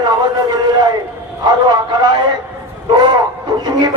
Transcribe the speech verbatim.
नावाजला गेलेला आहे. हा जो आखाडा आहे तो